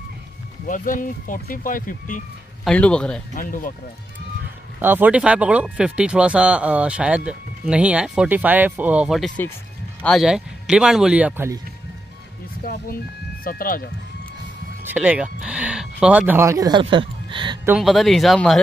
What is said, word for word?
वजन forty five fifty. Undo बकरा है। अंडू बकरा है। फोर्टी फाइव पकड़ो, फिफ्टी थोड़ा सा आ, शायद नहीं आए, फोर्टी फाइव फोर्टी सिक्स आ जाए। डिमांड बोलिए आप खाली। इसका अपन सत्रह हज़ार चलेगा। बहुत धमाकेदार। तुम पता नहीं हिसाब मारे।